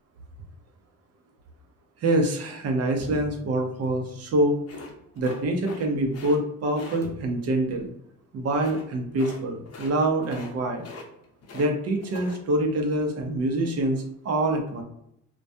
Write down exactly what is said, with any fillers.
Yes, and Iceland's waterfalls show that nature can be both powerful and gentle, wild and peaceful, loud and quiet. They are teachers, storytellers, and musicians all at once.